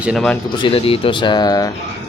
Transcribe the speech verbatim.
Sinamahan ko po sila dito sa